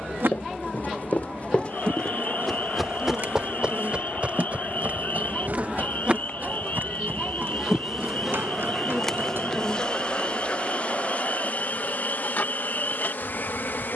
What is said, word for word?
(no speech)